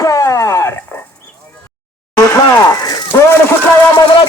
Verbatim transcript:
दोन सुटला या मैदानात